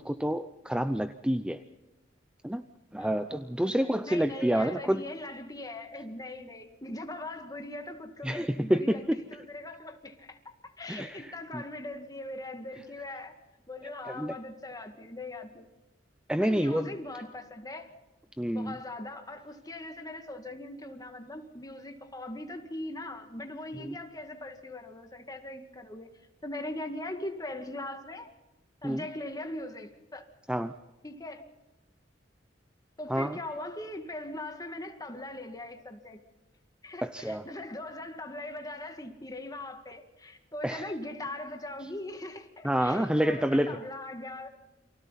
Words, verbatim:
को तो खराब लगती है है ना। हाँ, तो दूसरे को अच्छी लगती है, मतलब खुद लगती है। नहीं नहीं, जब आवाज बुरी है तो खुद को भी लगती, दूसरे को लगती है। इतना कॉन्फिडेंस नहीं है मेरे अंदर कि मैं बोलूं हाँ बहुत अच्छा गाती हूँ, नहीं गाती। नहीं नहीं, वो म्यूजिक बहुत पसंद है, बहुत ज्यादा, और उसकी वजह से मैंने सोचा कि क्यों ना, मतलब म्यूजिक हॉबी तो थी ना, बट वो ये कि आप कैसे परस्यू करोगे सर, कैसे करोगे। तो मैंने क्या किया कि ट्वेल्थ क्लास में सब्जेक्ट ले लिया म्यूजिक। हाँ ठीक है, तो फिर हाँ? क्या हुआ कि ट्वेल्थ क्लास में मैंने तबला ले लिया एक सब्जेक्ट। अच्छा। दो साल तबला ही बजाना सीखती रही वहां पे, तो मैं गिटार बजाऊंगी। हाँ लेकिन तबले तबला आ गया,